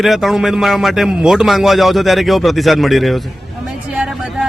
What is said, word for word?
ત્રણ ઉમેદવાર માટે વોટ માંગવા જાઓ છો ત્યારે કેવો પ્રતિસાદ મળી રહ્યો છે? અમે જ્યારે બધા